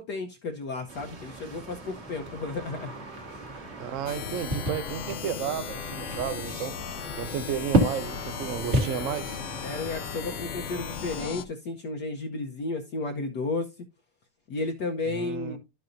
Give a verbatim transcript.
autêntica de lá, sabe? Ele chegou faz pouco tempo. Ah, entendi. Então é bem temperado, assim, sabe? Então, um temperinho a mais, um gostinho a mais. É, ele adicionou com um tempero diferente, assim, tinha um gengibrezinho, assim, um agridoce. E ele também hum.